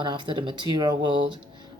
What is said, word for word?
after the material world